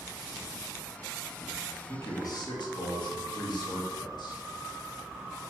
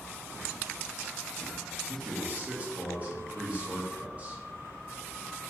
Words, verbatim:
You can get six balls and three shortcuts.